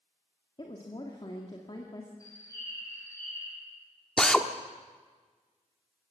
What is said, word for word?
It was mortifying to find myself